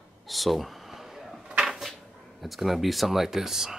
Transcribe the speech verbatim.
So it's gonna be something like this.